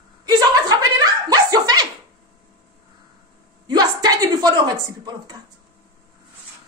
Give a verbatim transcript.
Ils ont rattrapé les là. What's your faith? You are standing before the Red Sea, people of God.